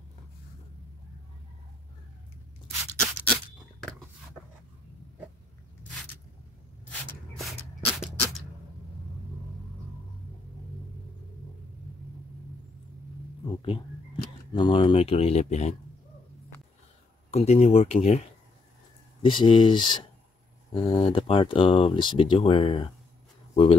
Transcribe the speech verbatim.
Okay, no more mercury left behind. Continue working here. This is uh, the part of this video where we will